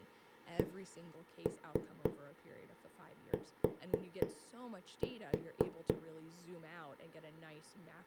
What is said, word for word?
every single case outcome over a period of the five years. And when you get so much data, you're able to really zoom out and get a nice macro